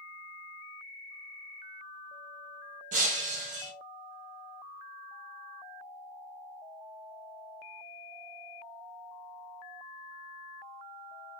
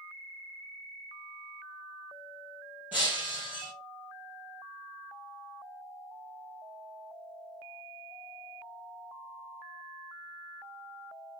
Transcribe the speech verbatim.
(no speech)